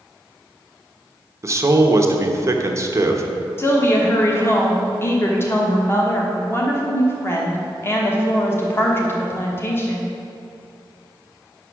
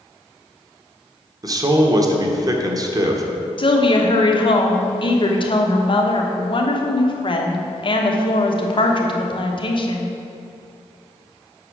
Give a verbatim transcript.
The sole was to be thick and stiff. Sylvia hurried home, eager to tell her mother of her wonderful new friend and of Flora's departure to the plantation.